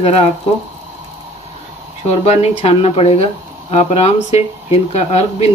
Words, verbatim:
ज़रा आपको शोरबा नहीं छानना पड़ेगा, आप आराम से इनका अर्क भी